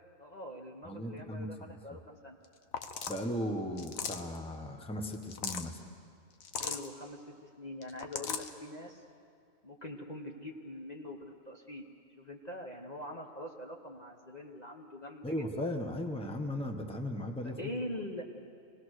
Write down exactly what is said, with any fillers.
اه الموقف اللي جنبي ده فعلا بقاله كام سنه. بقاله بتاع خمس ست سنين مثلا. بقاله خمس ست سنين، يعني عايز اقول لك في ناس ممكن تكون بتجيب منه بالتقسيط. شوف انت، يعني هو عمل خلاص علاقه مع الزبائن اللي عنده جامده ايوه جدا. فاهم، ايوه يا عم انا بتعامل معاه بقالي فتره. فايه ال...